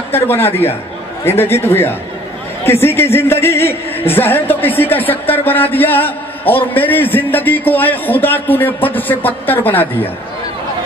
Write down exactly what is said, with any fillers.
शक्कर बना दिया इंद्रजीत भैया, किसी की जिंदगी जहर तो किसी का शक्कर बना दिया, और मेरी जिंदगी को आए खुदा तूने बद से बदतर बना दिया।